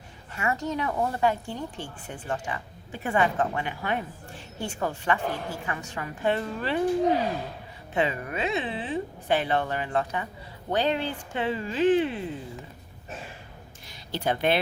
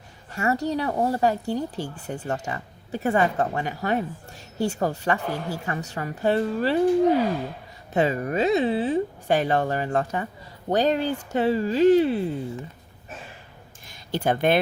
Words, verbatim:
How do you know all about guinea pigs, says Lotta. Because I've got one at home. He's called Fluffy and he comes from Peru. Peru, say Lola and Lotta. Where is Peru? It's a very